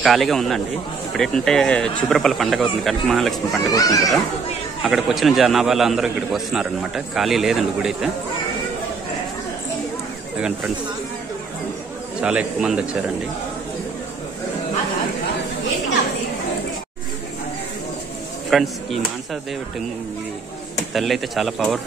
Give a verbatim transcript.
ఖాళీగా ఉందండి. ఇప్పుడు ఏంటంటే చిబ్రపల్లి పండుగ అవుతుంది, కనక మహాలక్ష్మి పండుగ అవుతుంది కదా, అక్కడికి వచ్చిన జనాభాలు అందరూ ఇక్కడికి వస్తున్నారు అనమాట. ఖాళీ లేదండి గుడి అయితే. అదే ఫ్రెండ్స్ చాలా ఎక్కువ మంది వచ్చారండి. ఫ్రెండ్స్ ఈ మానసాదేవి టెంపుల్ ఈ తల్లి అయితే చాలా పవర్ఫుల్